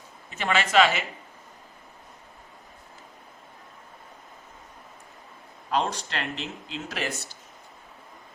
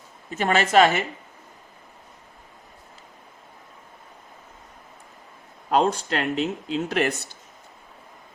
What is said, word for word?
इथे म्हणायचं आहे आउटस्टँडिंग इंटरेस्ट